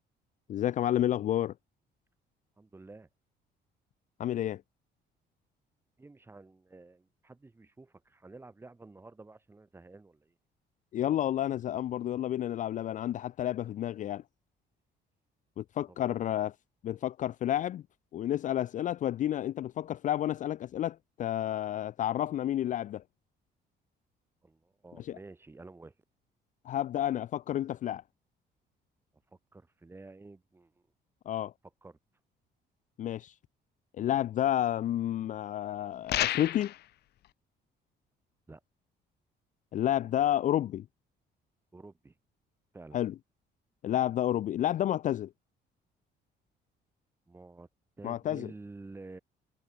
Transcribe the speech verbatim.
ازيك يا معلم؟ ايه الاخبار؟ الحمد لله. عامل ايه؟ ايه مش عن آه، محدش بيشوفك، هنلعب لعبة النهاردة بقى عشان انا زهقان ولا ايه؟ يلا والله انا زهقان برضو، يلا بينا نلعب لعبه. انا عندي حتى لعبه في دماغي يعني. طب بتفكر يلا. بنفكر في لاعب ونسال اسئله تودينا. انت بتفكر في لاعب وانا اسالك اسئله ت- تعرفنا مين اللاعب ده. الله ماشي. ماشي، انا موافق. هبدا انا افكر، انت في لاعب. افكر في لاعب. مم، اه فكرت. ماشي. اللاعب ده م- آه، افريقي. لا. اللاعب ده اوروبي. اوروبي فعلا. حلو. اللاعب ده اوروبي. اللاعب ده معتزل. معتزل. معتزل.